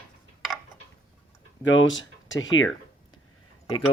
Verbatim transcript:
goes to here.